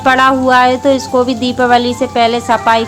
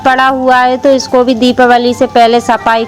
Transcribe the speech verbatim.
पड़ा हुआ है, तो इसको भी दीपावली से पहले सफाई